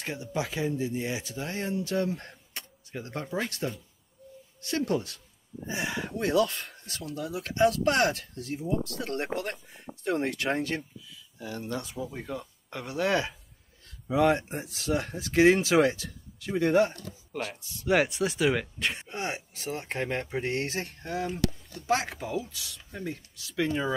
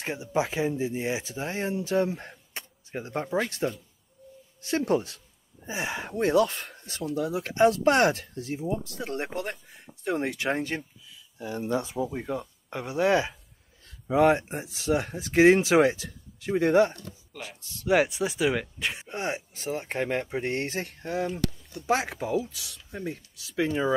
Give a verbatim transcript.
to get the back end in the air today and um, to get the back brakes done. Simple as. Ah, wheel off. This one don't look as bad as the other one. Still a lip on it. Still needs changing, and that's what we got over there. Right, let's uh, let's get into it. Should we do that? Let's. Let's let's do it. Right, so that came out pretty easy. Um, the back bolts. Let me spin you around.